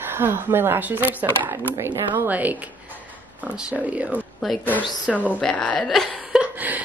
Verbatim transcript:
Oh, my lashes are so bad right now. Like, I'll show you. Like, they're so bad.